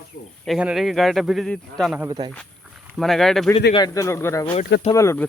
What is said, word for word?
এখানে রেখে গাড়িটা ভিড়ে দিয়ে টানা হবে, তাই মানে গাড়িটা ভিড়ে দিয়ে গাড়িতে লোড করা হবে। ওয়েট করতে হবে, লোড করতে